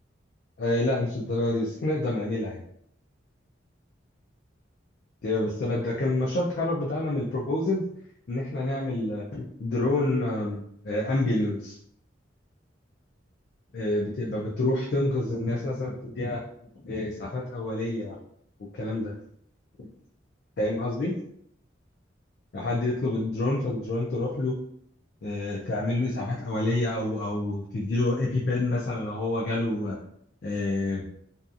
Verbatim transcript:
آه لا، مش الدرجة دي، بس نقدر نعملها يعني. هي بس أنا ده كان مشروع التخرج بتاعنا من البروبوزل، إن إحنا نعمل درون أمبيولانس، بتبقى بتروح تنقذ الناس، مثلا تديها آه، إسعافات أولية والكلام ده. فاهم قصدي؟ لو حد يطلب الدرون، فالدرون تروح له آه، تعمل له اسعافات اوليه، او او تديله ايبي بين مثلا لو هو جاله آه،